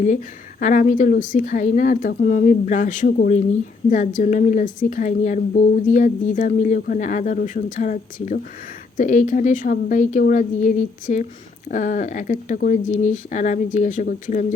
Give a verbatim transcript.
আর আমি তো লস্যি খাই না, আর তখন আমি ব্রাশও করিনি, যার জন্য আমি লস্যি খাইনি। আর বৌদি আর দিদা মিলে ওখানে আদা রসুন ছাড়াচ্ছিল। তো এইখানে সবাইকে ওরা দিয়ে দিচ্ছে এক একটা করে জিনিস, আর আমি জিজ্ঞাসা করছিলাম যে